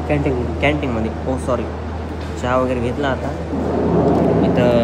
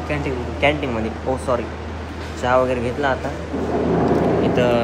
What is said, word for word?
canteen कॅन्टीनमध्ये ओ sorry चहा वगैरे घेतला आता इथं